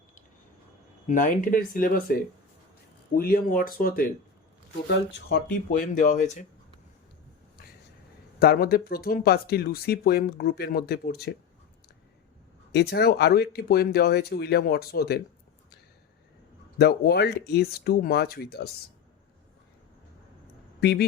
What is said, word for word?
Nine টেনের সিলেবাসে William ওয়ার্ডসওয়ার্থের total ছটি পোয়েম দেওয়া হয়েছে। তার মধ্যে প্রথম পাঁচটি লুসি পোয়েম গ্রুপের মধ্যে পড়ছে। এছাড়াও আরও একটি পোয়েম দেওয়া হয়েছে William ওয়ার্ডসওয়ার্থের, the world is too much with us. PB